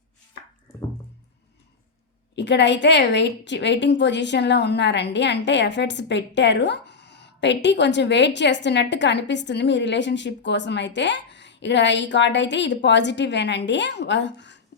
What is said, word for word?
ఇక్కడైతే wait waiting పొజిషన్లో ఉన్నారండి, అంటే ఎఫర్ట్స్ పెట్టారు, పెట్టి కొంచెం వెయిట్ చేస్తున్నట్టు కనిపిస్తుంది మీ రిలేషన్షిప్ కోసం. అయితే ఇక్కడ ఈ కార్డ్ అయితే ఇది పాజిటివేనండి.